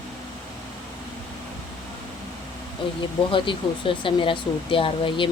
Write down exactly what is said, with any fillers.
और ये बहुत ही खूबसूरत सा मेरा सूट तैयार हुआ। ये